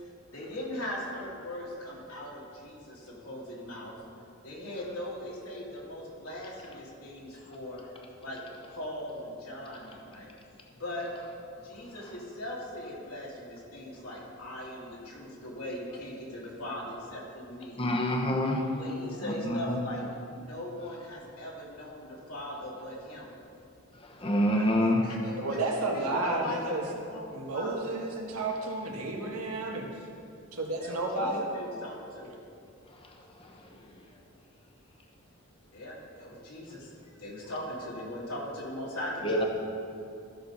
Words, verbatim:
They didn't have certain words come out of Jesus' supposed mouth. They had those, they saved the most blasphemous things for, like Paul and John, right? But Jesus himself said blasphemous things like, I am the truth, the way, you can't get to the Father except through me. Mm-hmm. When he says mm-hmm. stuff like, no one has ever known the Father but him. Mm-hmm. Well, that's a lie, because Moses talked to him and Abraham, and so that's no lie. Yeah, it was Jesus. They was talking to them. They weren't talking to the Most High. Yeah.